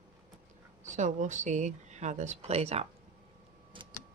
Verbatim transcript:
So we'll see how this plays out.